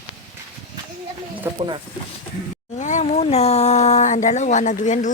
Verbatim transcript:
Ito po na. Yan muna. Ang dalawa, nagduyan-duyan.